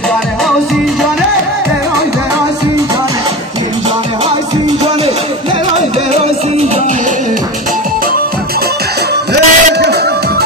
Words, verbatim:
جانه ها سینجانه درای درای سینجانه سینجانه های سینجانه درای درای سینجانه